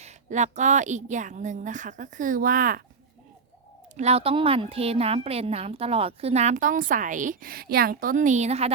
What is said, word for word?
แล้วก็อีกอย่างหนึ่งนะคะก็คือว่าเราต้องหมั่นเทน้ำเปลี่ยนน้ำตลอดคือน้ำต้องใสอย่างต้นนี้นะคะ